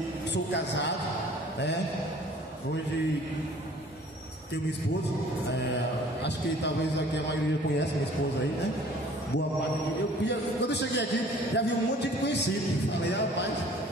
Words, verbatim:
Sou casado, né? Hoje tenho minha esposa. É, acho que talvez aqui a maioria conhece minha esposa aí, né? Boa parte. Eu, quando eu cheguei aqui, já vi um monte de gente conhecido. Falei, rapaz.